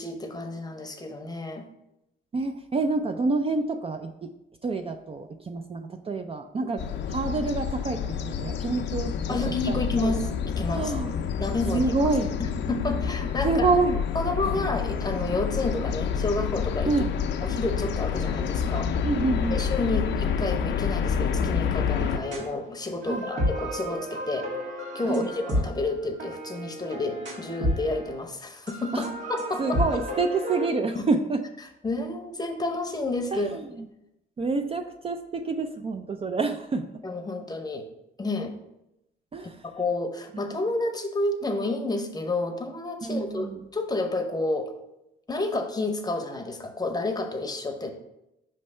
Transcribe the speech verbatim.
しいって感じなんですけどね。え、え、なんかどの辺とかいい一人だと行きます？なんか例えば、なんかハードルが高いって言って焼肉あ、焼肉行きます。行きます。鍋も行きます。すごい、なんかすごい。子供があの幼稚園とかね、小学校とか行き、うん、お昼ちょっと空くじゃないですか。うんうんで、週にいっかいも行けないですけど、月にいっかいかにかいもう仕事をもらってこう都合つけて、今日はおにぎりも食べるって言って普通に一人でジューって焼いてます。すごい素敵すぎる。全然楽しいんですけどね。めちゃくちゃ素敵です、本当それ。でも本当にね、やっぱこう、まあ、友達と行ってもいいんですけど、友達だとちょっとやっぱりこう何か気使うじゃないですか。こう誰かと一緒って